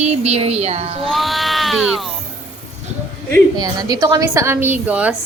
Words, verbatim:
Birria. Wow! Beef. Ayan, nandito kami sa Amigos.